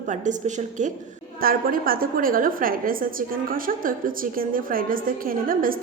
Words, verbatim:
Birthday special cake. তারপরে পাতে পড়ে গেল ফ্রাইড রাইস আর চিকেন কষা। তো একটু চিকেন দিয়ে ফ্রাইড রাইস দিয়ে খেয়ে নিলাম। বেশ